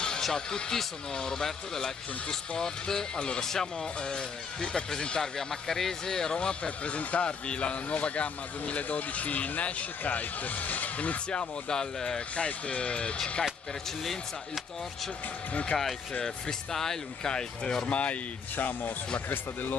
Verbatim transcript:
Ciao a tutti, sono Roberto dell'Action to Sport. Allora, siamo eh, qui per presentarvi a Maccarese, Roma, per presentarvi la nuova gamma duemiladodici Nash Kite. Iniziamo dal kite, kite per eccellenza, il Torch, un kite freestyle, un kite ormai diciamo sulla cresta dell'onda